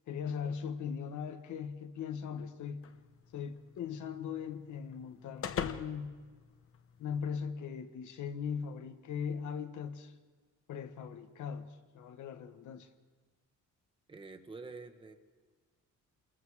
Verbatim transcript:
Quería saber su opinión, a ver qué, qué piensa, hombre. Estoy, estoy pensando en, en montar un, una empresa que diseñe y fabrique hábitats prefabricados, o sea, valga la redundancia. Eh, ¿tú eres de